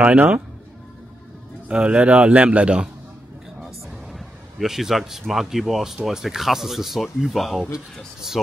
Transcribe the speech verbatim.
China. Äh, Leather, Lamb Leather. Krass. Yoshi sagt, Smart Gebauer Store ist der krasseste Store überhaupt. So